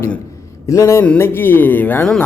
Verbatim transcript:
இல்லைண்ணே இன்னைக்கு வேணும்